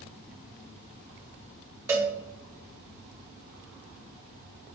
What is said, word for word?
(no speech)